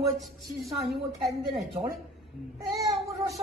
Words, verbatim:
我骑上去，我看你在那叫嘞，哎，我说啥？